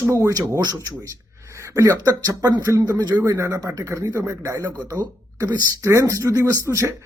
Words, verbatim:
બહુ હોય છે, હોશ ઓછું હોય છે. પેલી અબ તક છપ્પન ફિલ્મ તમે જોઈ હોય નાના પાટેકરની, તો એમાં એક ડાયલોગ હતો કે ભાઈ સ્ટ્રેન્થ જુદી વસ્તુ છે